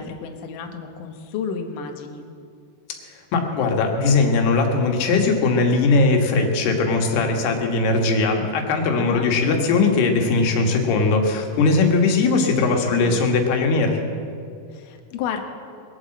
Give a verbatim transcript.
la frequenza di un atomo con solo immagini? Ma guarda, disegnano l'atomo di cesio con linee e frecce per mostrare i saldi di energia, accanto al numero di oscillazioni che definisce un secondo. Un esempio visivo si trova sulle sonde Pioneer. Guarda,